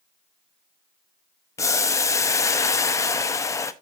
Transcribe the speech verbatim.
(no speech)